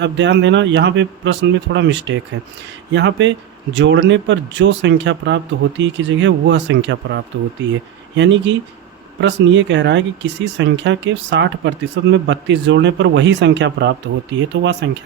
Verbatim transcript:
अब ध्यान देना, यहाँ पे प्रश्न में थोड़ा मिस्टेक है। यहाँ पे जोड़ने पर जो संख्या प्राप्त होती है की जगह वह संख्या प्राप्त होती है, यानी कि प्रश्न ये कह रहा है कि किसी संख्या के साठ प्रतिशत में बत्तीस जोड़ने पर वही संख्या प्राप्त होती है, तो वह संख्या